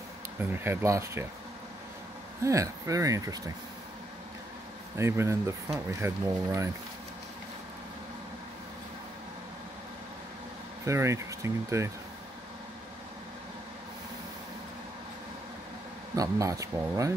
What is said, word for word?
than we had last year. Yeah, very interesting. Even in the front we had more rain. Very interesting indeed. Not much more rain.